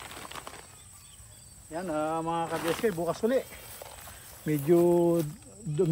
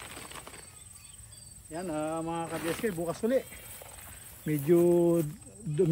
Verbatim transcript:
Yan uh, mga ka-D S K, bukas uli. Medyo